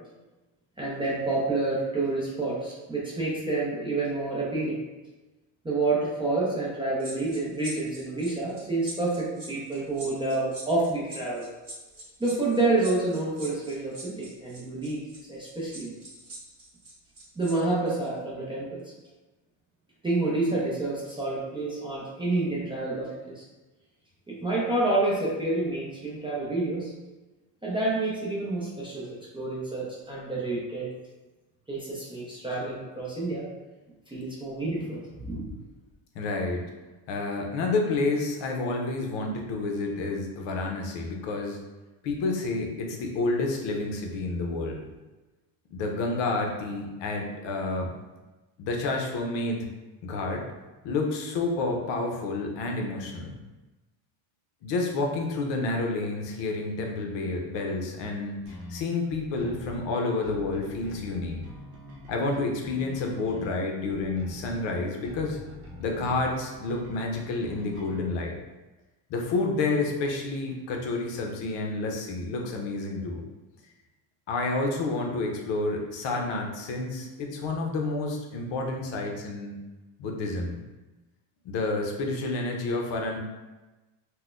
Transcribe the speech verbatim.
and then popular tourist spots, which makes them even more appealing. The waterfalls and tribal region, regions in Odisha seems perfect for people who love offbeat travel. The food there is also known for its very authentic and unique, especially the Mahaprasad from the temples. I think Odisha deserves a solid place on any Indian travel bucket list. It might not always appear in mainstream travel videos, and that makes it even more special. Exploring such underrated places makes traveling across India feels more meaningful. Right. Uh, another place I've always wanted to visit is Varanasi because people say it's the oldest living city in the world. The Ganga Aarti at uh, Dashashwamedh Ghat looks so pow- powerful and emotional. Just walking through the narrow lanes, hearing temple be- bells, and seeing people from all over the world feels unique. I want to experience a boat ride during sunrise because the ghats look magical in the golden light. The food there, especially kachori sabzi and lassi, looks amazing too. I also want to explore Sarnath since it's one of the most important sites in Buddhism. The spiritual energy of Varan-